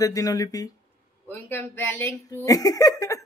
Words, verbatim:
দিনলিপি welcome back to